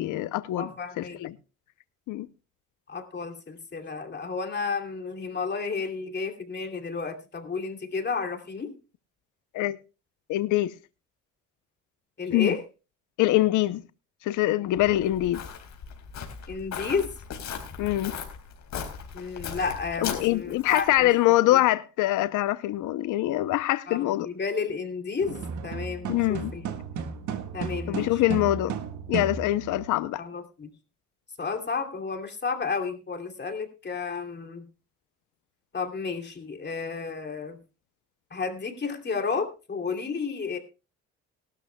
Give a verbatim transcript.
أطول سلسلة. فاهمك. مم. اطول سلسلة، لا هو انا الهيمالايا هي اللي جاية في دماغي دلوقتي. طب قولي انت كده، عرفيني. آه، الإنديز. مم. الايه؟ الإنديز، سلسلة جبال الإنديز. انديز. مم. مم، لا آه، مش اب- ابحثي لا عن مش الموضوع، هت... هتعرفي الموضوع، يعني ابحث في اه الموضوع. جبال الانديز. تمام، نشوف مم. ال... تمام طب شوفي ماشي. الموضوع. يلا اسأليني سؤال صعب بقى. خلاص ماشي. سؤال صعب؟ هو مش صعب قوي، ولا اسألك آم، طب ماشي. أه... هديكي اختيارات وقولي لي